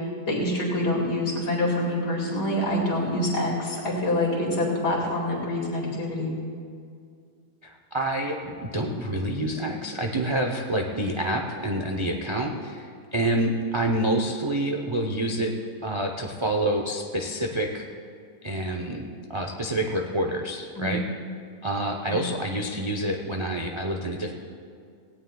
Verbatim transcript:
that you strictly don't use? 'Cause I know for me personally, I don't use X. I feel like it's a platform that breeds negativity. I don't really use X. I do have like the app and, and the account, and I mostly will use it uh, to follow specific and uh, specific reporters, right? Mhm. Uh, I also I used to use it when I, I lived in a different